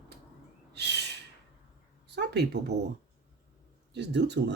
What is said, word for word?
Some people, boy, just do too much.